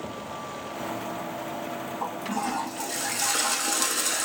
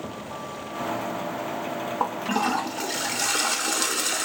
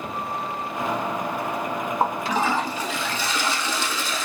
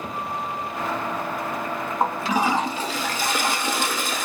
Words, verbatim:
(no speech)